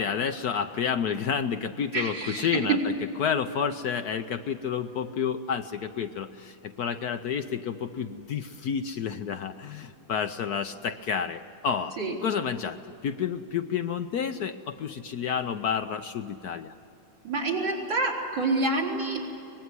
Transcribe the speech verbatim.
Adesso apriamo il grande capitolo cucina, perché quello forse è il capitolo un po' più, anzi il capitolo, è quella caratteristica un po' più difficile da farsela staccare. Oh, sì. Cosa mangiate? Più, più, più piemontese o più siciliano barra sud Italia? Ma in realtà con gli anni